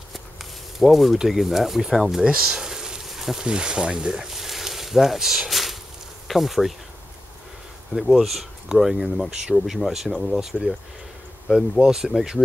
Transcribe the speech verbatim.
While we were digging that, we found this. How can you find it? That's comfrey, and it was growing in amongst straw, as you might have seen it on the last video. And whilst it makes really